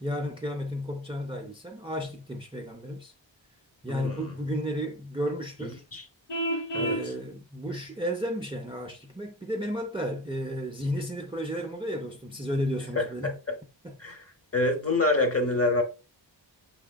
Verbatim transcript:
yarın kıyametin kopacağına dair bilsen ağaç dik demiş Peygamberimiz. Yani bu, bugünleri görmüştür. Evet. Ee, bu elzem bir şey yani ağaç dikmek. Bir de benim hatta e, zihni sinir projelerim oluyor ya dostum. Siz öyle diyorsunuz böyle. Evet, bununla alakalı neler var?